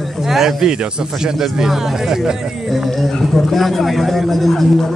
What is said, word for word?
È il video, sto facendo il video. Ricordate la Madonna del Dio.